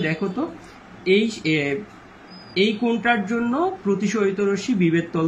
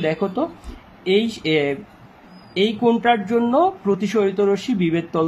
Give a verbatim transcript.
দেখো তো এই এই কোণটার জন্য প্রতিসরিত রশ্মি বিভেদ তল